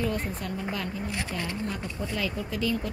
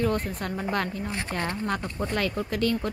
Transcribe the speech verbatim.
วิดีโอสั้นๆบานๆพี่น้องจ๋ามากับกดไลค์กดกระดิ่งกด